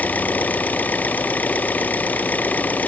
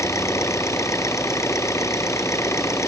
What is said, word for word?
(no speech)